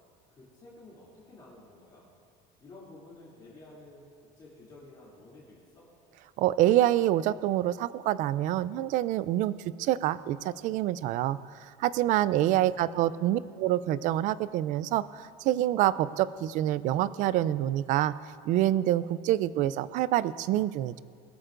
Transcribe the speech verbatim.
그 세금이 어떻게 나오는 거야? 이런 부분을 대비하는 국제 규정이나 논의도 있어? 어, 에이아이 오작동으로 사고가 나면 현재는 운영 주체가 일 차 책임을 져요. 하지만 에이아이가 더 독립적으로 결정을 하게 되면서 책임과 법적 기준을 명확히 하려는 논의가 유엔 등 국제기구에서 활발히 진행 중이죠.